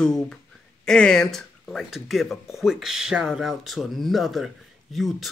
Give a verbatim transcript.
YouTube. And I'd like to give a quick shout out to another YouTube